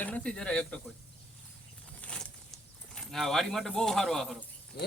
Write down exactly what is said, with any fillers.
નથી જરા એક ટકો. ના વાડી માટે બહુ સારો આ ખરો.